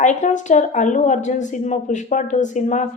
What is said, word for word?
icon star Allu Arjun cinema Pushpa two cinema